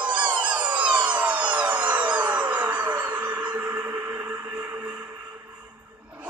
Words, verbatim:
(no speech)